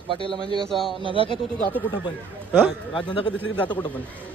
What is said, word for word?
पाटील म्हणजे कसं नजाकत होतो, जातो कुठं पण. नजाकत दिसली की जातो कुठं पण.